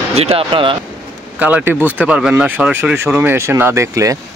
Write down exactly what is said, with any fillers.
যেটা আপনারা কালারটি বুঝতে পারবেন না সরাসরি শোরুমে এসে না দেখলে।